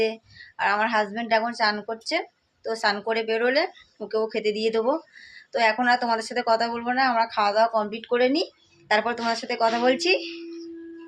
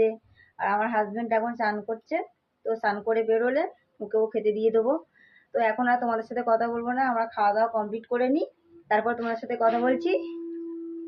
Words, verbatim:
আর আমার হাজব্যান্ড এখন স্নান করছে, তো স্নান করে বেরোলে ওকেও খেতে দিয়ে দেবো। তো এখন আর তোমাদের সাথে কথা বলবো না, আমরা খাওয়া দাওয়া কমপ্লিট করে নিই, তারপর তোমাদের সাথে কথা বলছি।